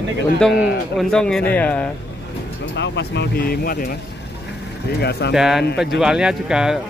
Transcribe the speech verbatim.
Untung untung ini ya. Belum tahu pas mau dimuat ya Mas. Jadi nggak sampai. Dan penjualnya juga